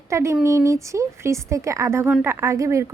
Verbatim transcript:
একটা ডিম নিয়ে নিচ্ছি, ফ্রিজ থেকে আধা ঘন্টা আগে বের